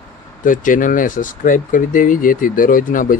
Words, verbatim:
તો ચેનલને સબસ્ક્રાઈબ કરી દેવી જેથી દરરોજના